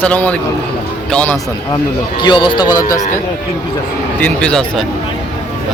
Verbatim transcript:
আসসালামু আলাইকুম, কেমন আছেন? আলহামদুলিল্লাহ। কি অবস্থা বলেন তো আজকে? তিন পিস আছে। তিন পিস আছে।